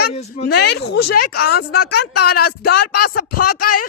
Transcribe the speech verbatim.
Ներխուժեք անձնական տարածք, դարպասը փակա է